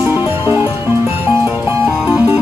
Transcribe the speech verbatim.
(no speech)